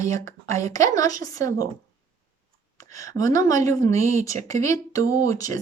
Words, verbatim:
Як, а яке наше село? Воно мальовниче, квітуче,